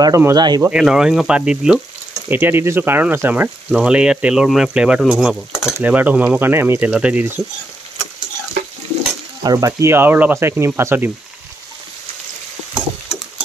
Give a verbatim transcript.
ফ্লেভাৰটো মজা আহিব। এই নৰসিংহ পাত দি দিলোঁ, এতিয়া দি দিছোঁ কাৰণ আছে আমাৰ, নহ'লে ইয়াত তেলৰ মানে ফ্লেভাৰটো নোসোমাব। ফ্লেভাৰটো সোমাবৰ কাৰণে আমি তেলতে দি দিছোঁ, আৰু বাকী আৰু অলপ আছে সেইখিনি পাছত দিম।